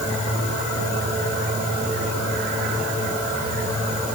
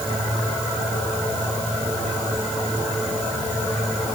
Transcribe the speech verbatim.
(no speech)